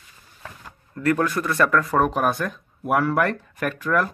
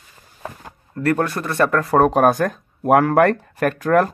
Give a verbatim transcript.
দ্বিপলের সূত্র chapter four করা আছে ওয়ান বাই ফ্যাক্টোরিয়াল